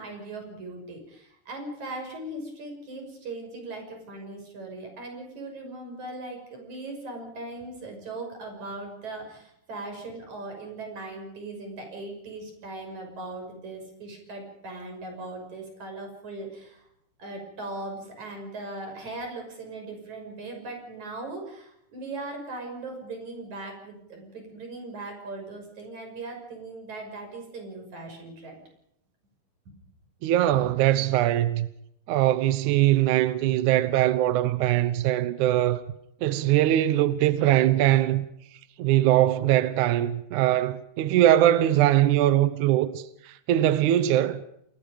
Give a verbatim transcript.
idea of beauty. And fashion history keeps changing like a funny story. And if you remember, like we sometimes uh, joke about the fashion or in the nineties, in the eighties time about this fish cut band, about this colorful uh, tops and the hair looks in a different way. But now we are kind of bringing back with bringing back all those things, and we are thinking that that is the new fashion trend. Yeah, that's right. Uh, we see in nineties that bell-bottom pants and uh, it's really look different and we love that time. And if you ever design your own clothes in the future,